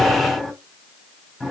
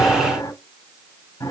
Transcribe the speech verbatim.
(no speech)